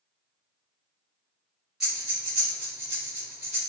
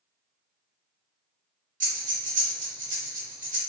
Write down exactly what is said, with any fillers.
(no speech)